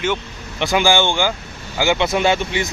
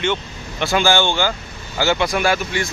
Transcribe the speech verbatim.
video पसंद आया होगा, अगर पसंद आया तो प्लीज़